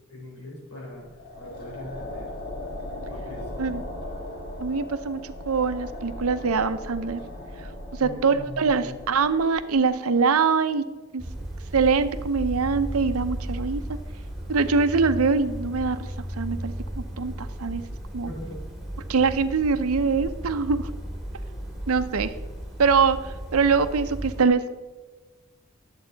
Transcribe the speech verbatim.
en inglés para, para poderle entender. Es, Mm, A mí me pasa mucho con las películas de Adam Sandler. O sea, todo el mundo las ama y las alaba y es excelente comediante y da mucha risa. Pero yo a veces las veo y no me da risa. O sea, me parece como tontas a veces. Como, ¿por qué la gente se ríe de esto? No sé. Pero, pero luego pienso que es tal vez